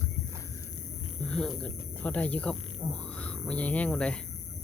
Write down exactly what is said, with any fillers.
พอได้อยู่ครับไม่ใหญ่แห้งคนใด